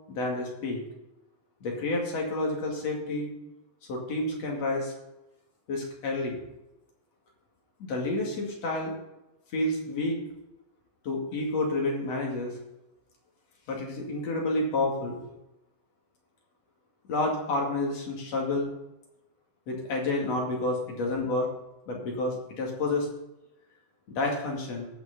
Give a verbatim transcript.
than they speak. They create psychological safety so teams can rise risk early. The leadership style feels weak to ego driven managers, but it is incredibly powerful. Large organizations struggle with agile not because it doesn't work, but because it exposes dysfunction.